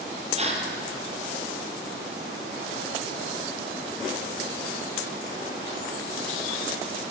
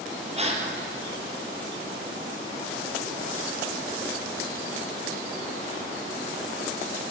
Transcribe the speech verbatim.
(no speech)